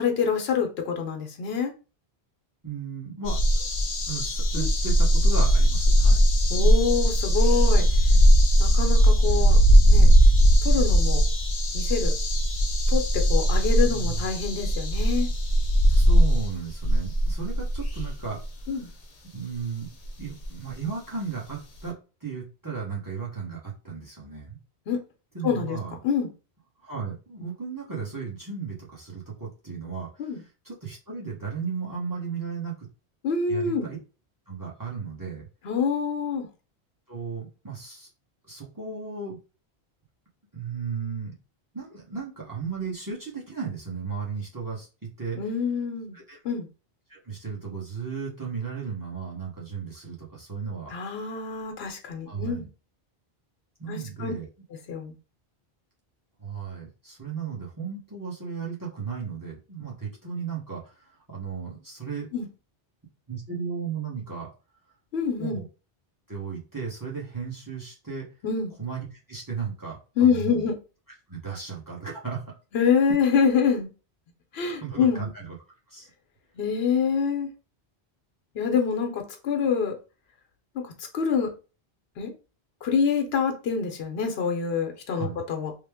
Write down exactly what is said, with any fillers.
されてらっしゃるってことなんですね。うん、まあ、あの、さ売ってたことがあります。おお、すごい。なかなかこう、ね、撮るのも見せる、撮ってこう上げるのも大変ですよね。そうなんですよね。それがちょっとなんか、うん。うん、いまあ、違和感があったって言ったら、なんか違和感があったんですよね。うん、っていうそうなんですか。のはうん。はい。僕の中でそういう準備とかするとこっていうのは、うん。ちょっと一人で誰にもあんまり見られなくうーん。やりたいのがあるので、ああ。と、まあ、そそこを、うーん、なんかなんかあんまり集中できないんですよね、周りに人がいて、うーん。うん。準備してるとこずーっと見られるまま、なんか準備するとかそういうのは、ああ、確かに。うん。はい。な確かにので、ですよ。はい。それなので、本当はそれやりたくないので、まあ、適当になんか、あの、それうん。見せる用の何かうんうん。をっておいて、それで編集して、うん。細切れにしてなんか、うん。あの、で出しちゃうかとか、へえ。そんなこと考うん。えたことあります。へえ。いや、でもなんか作るなんか作るえ、クリエイターって言うんですよね、そういう人のはい。ことを。